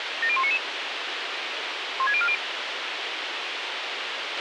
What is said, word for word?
(no speech)